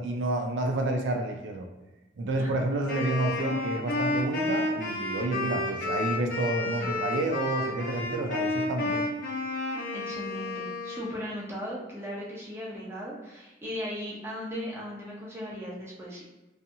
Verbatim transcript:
y no, no hace falta que sea religioso. Entonces, por ejemplo, eso sería una opción que es bastante única y, oye, mira, pues ahí ves todos los montes gallegos, etcétera, etcétera, o sea, eso está muy bien. Excelente, súper anotado, claro que sí, agregado. Y de ahí, ¿a dónde, a dónde me aconsejarías después ir?